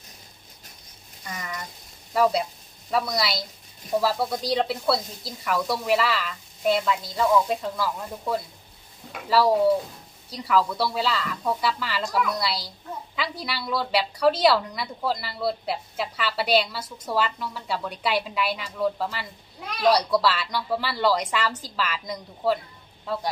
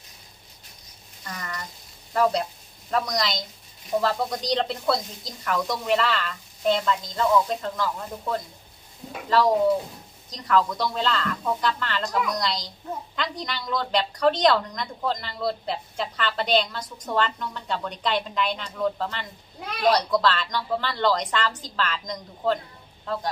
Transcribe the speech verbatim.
อ่าเราแบบเราเมื่อยเพราะว่าปกติเราเป็นคนที่กินข้าวตรงเวลาแต่บัดนี้เราออกไปข้างนอกแล้วทุกคนเรากินข้าวบ่ตรงเวลาพอกลับมาแล้วก็เมื่อยทั้งที่นั่งรถแบบเข้าเดียวหนึ่งนะทุกคนนั่งรถแบบจากพาประแดงมาสุขสวัสดิ์เนาะมันกับบริไกลบันไดนั่งรถประมาณร้อยกว่าบาทเนาะประมาณร้อยสามสิบบาทหนึ่งทุกคนเราก็